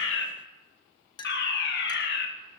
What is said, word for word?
(no speech)